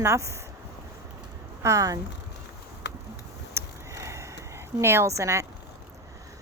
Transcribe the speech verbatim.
enough um, nails in it.